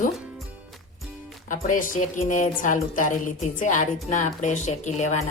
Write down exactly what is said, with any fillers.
આપણે શેકીને છાલ ઉતારી લીધી છે. આ રીતના આપણે શેકી લેવાના